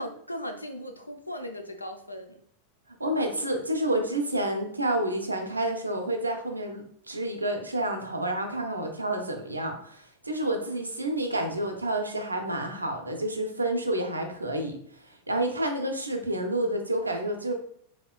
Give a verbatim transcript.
更好进步突破那个最高分。我每次就是我之前跳舞力全开的时候，我会在后面支一个摄像头，然后看看我跳的怎么样。就是我自己心里感觉我跳的是还蛮好的，就是分数也还可以。然后一看那个视频录的，就感觉就